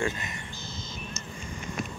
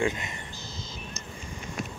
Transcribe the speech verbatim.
Good.